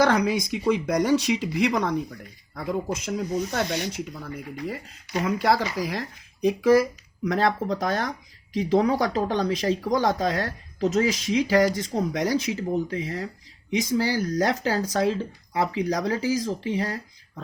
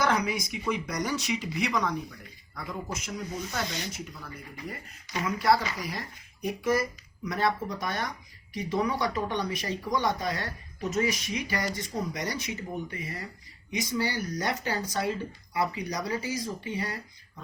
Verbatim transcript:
अगर हमें इसकी कोई बैलेंस शीट भी बनानी पड़े, अगर वो क्वेश्चन में बोलता है बैलेंस शीट बनाने के लिए, तो हम क्या करते हैं, एक मैंने आपको बताया कि दोनों का टोटल हमेशा इक्वल आता है। तो जो ये शीट है जिसको हम बैलेंस शीट बोलते हैं, इसमें लेफ्ट हैंड साइड आपकी लायबिलिटीज़ होती हैं,